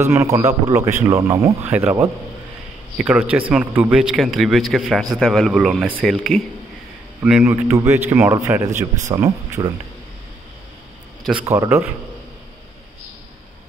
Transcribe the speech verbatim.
మనం కొండాపూర్ లొకేషన్లో ఉన్నాము హైదరాబాద్. ఇక్కడ వచ్చేసి మనకు two BHK and three BHK flats అయితే అవైలబుల్లో ఉన్నాయి సేల్కి. ఇప్పుడు నేను మీకు టూ బిహెచ్కే మోడల్ ఫ్లాట్ అయితే చూపిస్తాను చూడండి. Just corridor,